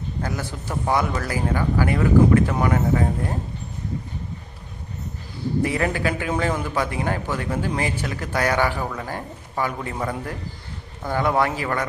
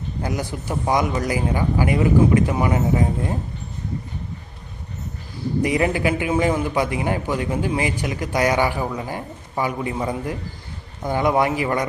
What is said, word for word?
நல்ல சுத்த பால் வெள்ளை நிறம், அனைவருக்கும் பிடித்தமான நிறம் இது. இந்த இரண்டு கன்றுகளையும் வந்து பார்த்திங்கன்னா இப்போதைக்கு வந்து மேய்ச்சலுக்கு தயாராக உள்ளன, பால்குடி மறந்து. அதனால் வாங்கி வளர